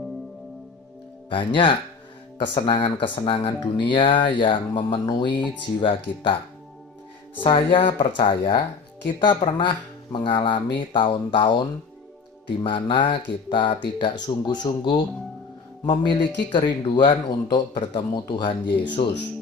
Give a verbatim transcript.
Banyak kesenangan-kesenangan dunia yang memenuhi jiwa kita. Saya percaya kita pernah mengalami tahun-tahun di mana kita tidak sungguh-sungguh memiliki kerinduan untuk bertemu Tuhan Yesus.